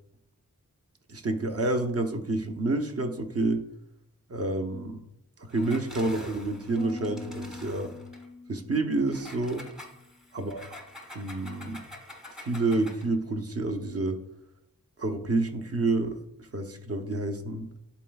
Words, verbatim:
Ich denke, Eier sind ganz okay, ich finde Milch ganz okay. Ähm, okay, Milch kann man noch argumentieren wahrscheinlich, weil es ja fürs Baby ist, so. Aber mh, viele Kühe produzieren, also diese europäischen Kühe, ich weiß nicht genau, wie die heißen,